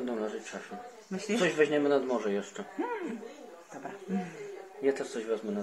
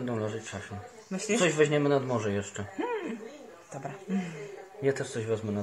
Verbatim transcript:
Będą leżeć w szafie. Myślisz? Coś weźmiemy nad morze jeszcze. Hmm. Dobra. Ja też coś wezmę na